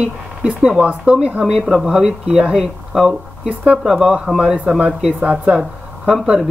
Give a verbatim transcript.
इसने वास्तव में हमें प्रभावित किया है और इसका प्रभाव हमारे समाज के साथ साथ हम पर